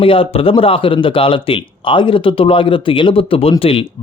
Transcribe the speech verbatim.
பிரதமராக இருந்த காலத்தில் ஆயிரத்தி தொள்ளாயிரத்து எழுபத்தி ஒன்றில்